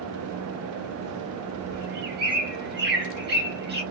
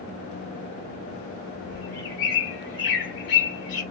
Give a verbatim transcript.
(no speech)